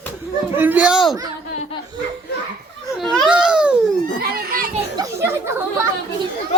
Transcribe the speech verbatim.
Enviado.